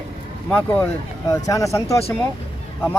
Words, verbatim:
మాకు చాలా సంతోషము.